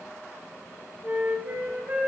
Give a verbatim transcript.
(no speech)